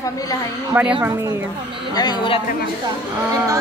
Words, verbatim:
Familia ahí. Varias familias. La figura tremenda.